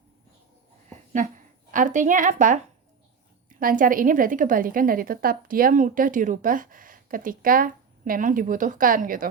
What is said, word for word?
Nah, artinya apa? Lancar ini berarti kebalikan dari tetap. Dia mudah dirubah ketika memang dibutuhkan gitu.